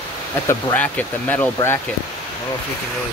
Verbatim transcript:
at the bracket, the metal bracket. I don't know if you can really